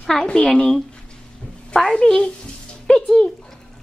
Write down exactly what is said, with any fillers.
Hi, Peony. Barbie. Bitchy.